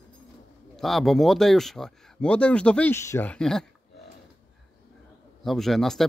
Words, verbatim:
Tak, bo młode już, młode już do wyjścia, nie? Dobrze, następny.